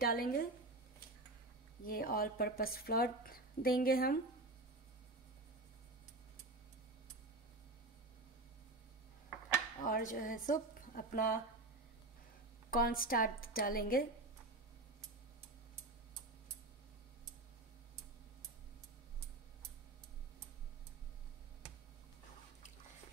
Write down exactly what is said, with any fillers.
डालेंगे। ये all purpose floor देंगे हम। और जो है सो अपना कॉर्न स्टार्च डालेंगे।